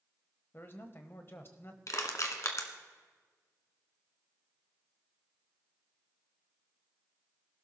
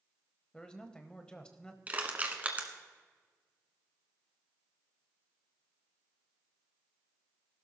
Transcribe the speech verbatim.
There is nothing more just, and that